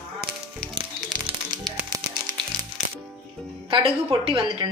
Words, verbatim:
കടുക് പൊട്ടി വന്നിട്ടുണ്ട്.